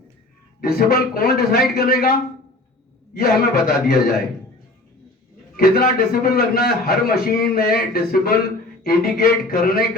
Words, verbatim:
Decibel कौन decide करेगा, ये हमें बता दिया जाए। कितना डेसिबल लगना है, हर मशीन में डेसिबल इंडिकेट करने का